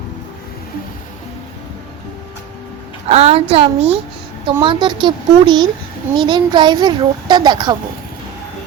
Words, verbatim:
আজ আমি তোমাদেরকে পুরীর মেরিন ড্রাইভের রোডটা দেখাবো।